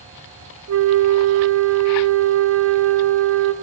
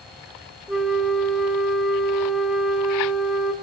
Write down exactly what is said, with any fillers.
(no speech)